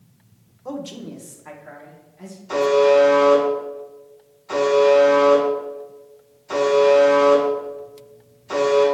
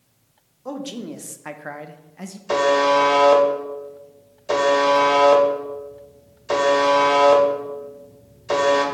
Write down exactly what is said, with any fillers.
"Oh, genius," I cried, as you...